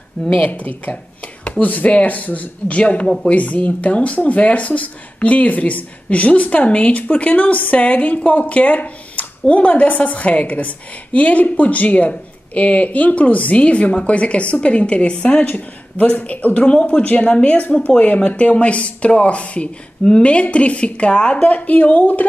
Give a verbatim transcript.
métrica. Os versos de alguma poesia, então, são versos livres, justamente porque não seguem qualquer uma dessas regras. E ele podia, é, inclusive, uma coisa que é super interessante, você, o Drummond podia, no mesmo poema, ter uma estrofe metrificada e outra